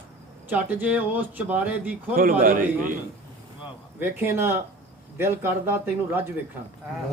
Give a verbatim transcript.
ਝਟ ਜੇ ਉਸ ਚਬਾਰੇ ਦੀ ਖੁੱਲ ਬਾਰੀ ਵੇਖੇ ਨਾ ਦਿਲ ਕਰਦਾ ਤੈਨੂੰ ਰੱਜ ਵੇਖਾਂ।